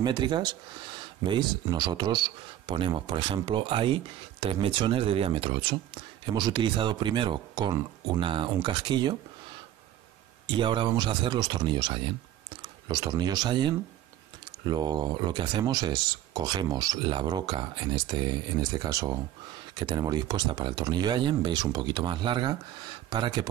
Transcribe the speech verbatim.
métricas, ¿veis? Nosotros ponemos, por ejemplo, hay tres mechones de diámetro ocho. Hemos utilizado primero con una, un casquillo y ahora vamos a hacer los tornillos Allen. Los tornillos Allen, lo, lo que hacemos es cogemos la broca, en este, en este caso que tenemos dispuesta para el tornillo Allen, veis, un poquito más larga, para que